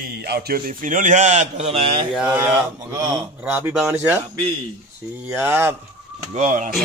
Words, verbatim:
Audio T V ini lihat Mas. Siap. Oh, ya, monggo. Rapi Bang Anis ya? Rapi. Siap. Monggo langsung.